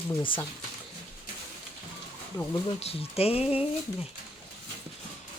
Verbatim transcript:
มือสั่นดอกมันก็ขี่เต็มเลย